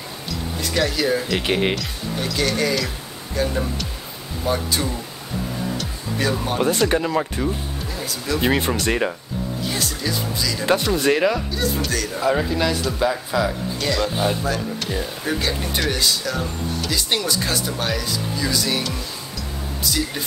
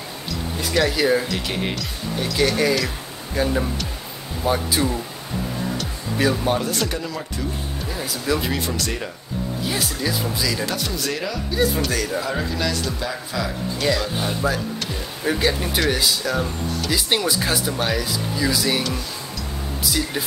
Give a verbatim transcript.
This guy here, aka aka Gundam Mark two build mod. Oh, that's a Gundam Mark two? Yeah, it's a build. You mean from Zeta? Yes, it is from Zeta. That's from Zeta? It is from Zeta. I recognize the backpack. Yeah, but, I but yeah. we'll get into this. Um, this thing was customized using